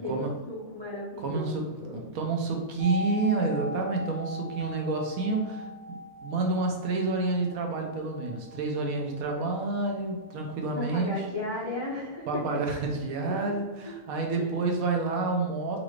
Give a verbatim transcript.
Come, come um suco, toma um suquinho, exatamente, toma um suquinho, um negocinho, manda umas três horinhas de trabalho pelo menos. Três horinhas de trabalho, tranquilamente. Pra pagar diária. Pra pagar diária. Aí depois vai lá, almoça.